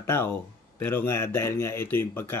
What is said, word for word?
tao. Pero nga dahil nga ito yung pagka